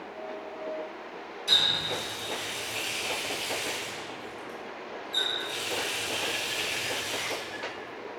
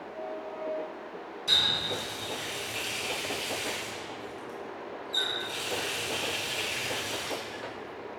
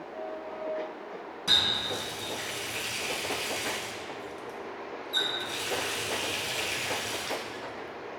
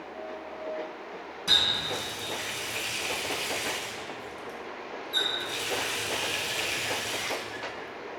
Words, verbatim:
(no speech)